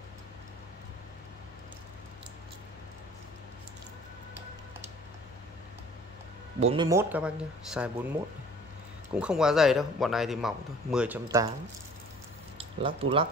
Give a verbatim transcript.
bốn mươi mốt các bác nhé, size bốn mươi mốt cũng không quá dày đâu, bọn này thì mỏng thôi, mười chấm tám lắc tu lắc.